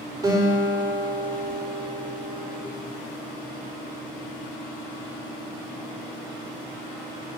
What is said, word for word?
(no speech)